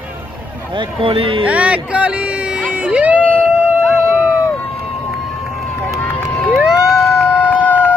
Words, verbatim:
Eccoli! Eccoli!